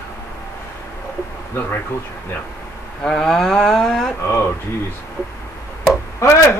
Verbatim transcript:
Not the right culture. Now. Hot. Oh, jeez. Hey!